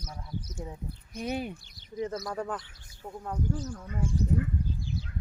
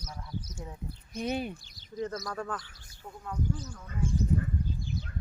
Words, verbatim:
Bunları hani fideledi. He. Şuraya da madama tohum aldırıyor mu onu ekeyim.